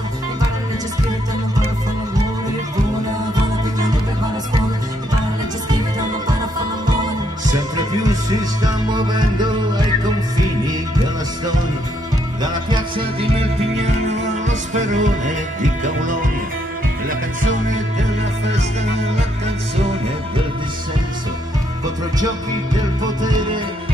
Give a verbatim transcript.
Impara a legge scrivere, non para fare l'amore. Vola, vola, pigliamo per fare scuola. Impara a legge scrivere, non para fare l'amore. Sempre più si sta muovendo ai confini della storia, dalla piazza di Melpignano allo sperone di Caulonia. La canzone della festa, la canzone del dissenso, contro i giochi del potere.